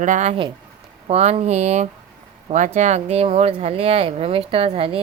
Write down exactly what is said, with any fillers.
आहे. पण ही वाचा अगदी मूळ झाली आहे, भ्रमिष्ट झाली